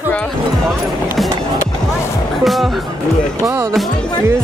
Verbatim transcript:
Bro. Bro. Wow, the view is